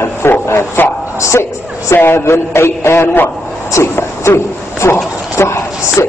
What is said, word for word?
and four and five, six, seven, eight and one, two, three, four, five, six.